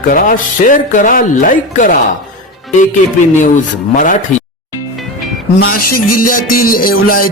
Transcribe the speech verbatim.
करा, शेअर करा, लाईक करा. AKP news Marathi. नाशिक जिल्ह्यातील येवला